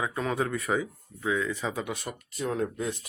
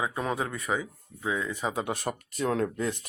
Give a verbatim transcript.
একটা মজার বিষয়, এই ছাতাটা সবচেয়ে মানে বেস্ট